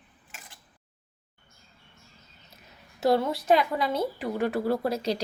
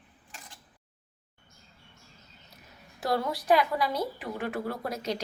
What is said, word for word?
তরমুজটা এখন আমি টুকরো টুকরো করে কেটে